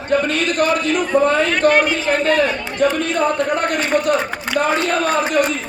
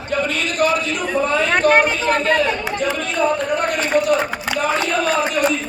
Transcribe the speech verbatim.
ਜਬਲੀਨ ਕੌਰ ਜਿਹਨੂੰ ਫਲਾਈਂਗ ਕੌਰ ਵੀ ਕਹਿੰਦੇ, ਜਬਲੀਨ ਦਾ ਹੱਥ ਖੜਾ ਕਰੀ ਪੁੱਤ, ਤਾੜੀਆਂ ਮਾਰ ਦਿਓ ਜੀ।